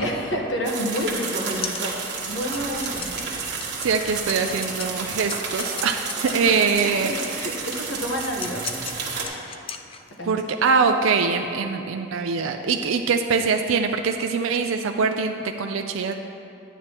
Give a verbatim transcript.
Pero es muy rico. Bueno. Sí, aquí estoy haciendo gestos. eh, ¿Esto se toma en Navidad? Porque, ah, ok, en, en, en Navidad. ¿Y, ¿Y qué especias tiene? Porque es que si me dices aguardiente con leche